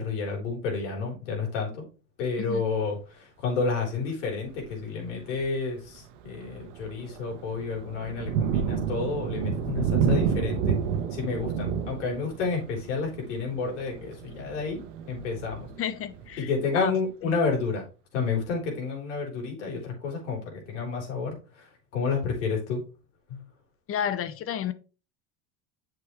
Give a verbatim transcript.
y era el boom, pero ya no, ya no es tanto. Ujú. Pero cuando las hacen diferentes, que si le metes eh, chorizo, pollo, alguna vaina, le combinas todo, o le metes una salsa diferente, sí me gustan. Aunque a mí me gustan en especial las que tienen borde de queso. Ya de ahí empezamos. Y que tengan Ah, un- una sí. verdura. O sea, me gustan que tengan una verdurita y otras cosas como para que tengan más sabor. ¿Cómo las prefieres tú? La verdad es que también